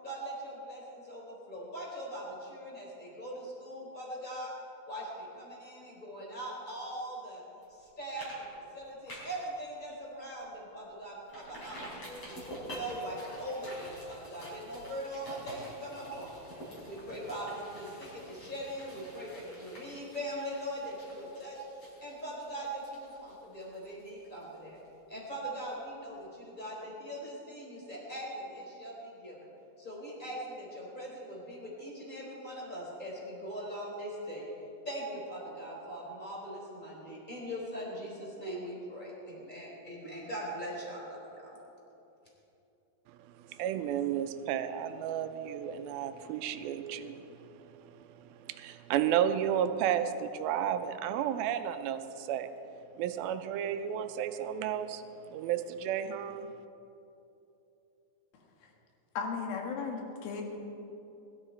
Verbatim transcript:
God, let your blessings overflow. Watch over our children as they go to school, Father God. Watch them coming in and going out, all the staff, the facilities, everything that's around them, Father God. Father God, watch over them, Father God. Let the word all things come upon. We pray, Father, for the sick and the shedding. We pray for the bereaved family, Lord, that you will touch. And Father God, that you will comfort them when they need comfort. And Father God, we know that you, the God that heals this thing. You said, ask and it shall be given. So we ask that your presence will be with each and every one of us as we go along this day. Thank you, Father God, for a marvelous Monday. In your Son, Jesus' name we pray. Amen. Amen. God bless y'all. Amen, Miss Pat. I love you and I appreciate you. I know you and Pastor driving. I don't have nothing else to say. Miss Andrea, you want to say something else? Or Mister J, huh? I mean, everybody gave